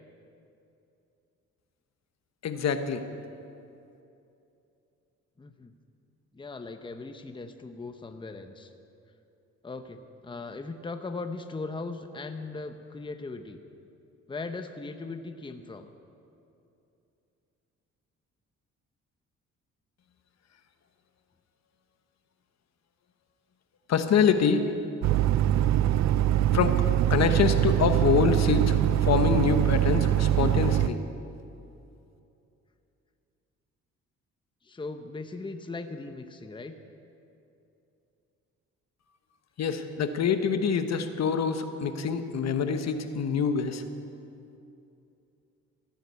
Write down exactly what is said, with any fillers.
Exactly. Hmm. Yeah, like every seed has to go somewhere else. Okay. Uh, if we talk about the storehouse and uh, creativity, where does creativity came from? Personality from connections to of old seeds forming new patterns spontaneously. So basically, it's like remixing, right? Yes, the creativity is the storehouse mixing memory seeds in new ways.